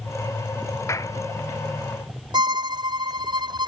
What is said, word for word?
(no speech)